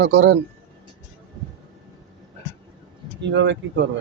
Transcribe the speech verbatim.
করেন কিভাবে কি করবে